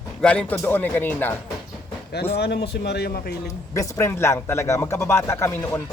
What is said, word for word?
Galing to doon eh kanina. Ano, ano mo si Maria Makiling? Best friend lang talaga. Magkababata kami noon.